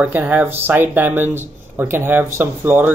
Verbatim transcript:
or can have side diamonds or can have some floral